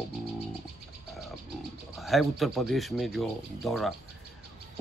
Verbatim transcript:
है उत्तर प्रदेश में जो दौरा